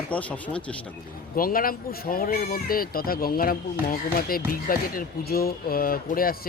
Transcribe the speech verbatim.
করার সবসময় চেষ্টা করি। গঙ্গারামপুর শহরের মধ্যে তথা গঙ্গারামপুর মহকুমাতে বিগ বাজেটের পুজো করে আসছে